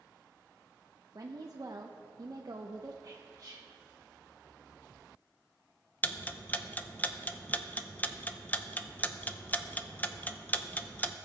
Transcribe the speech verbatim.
When he is well, he may go with it.